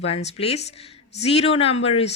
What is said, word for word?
ones place, zero number is